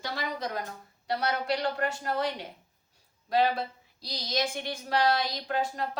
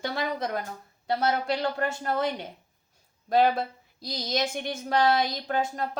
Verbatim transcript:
તમારે શું કરવાનો, તમારો પહેલો પ્રશ્ન હોય ને બરાબર, એ એ સિરીઝમાં એ પ્રશ્ન